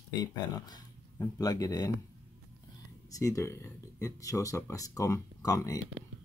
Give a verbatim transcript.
A panel and plug it in. See there, it shows up as COM COM eight.